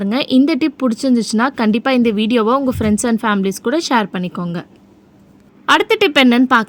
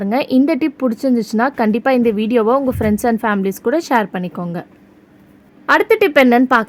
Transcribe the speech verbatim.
இந்த டிப் பிடிச்சிருந்துச்சுன்னா கண்டிப்பாக இந்த வீடியோவை உங்கள் ஃப்ரெண்ட்ஸ் அண்ட் ஃபேமிலிஸ் கூட ஷேர் பண்ணிக்கோங்க. அடுத்த டிப் என்னன்னு பார்க்க